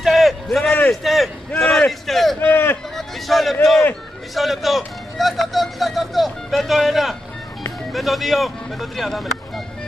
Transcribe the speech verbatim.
Samadiste! Samadiste! Πίσω λεπτό! Μισό λεπτό! Κοιτάξτε αυτό, κοιτάξτε αυτό! Με το ένα! Με το δύο! Με το τρία, δάμε!